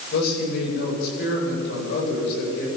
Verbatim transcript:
Thus he made no experiment on others, and yet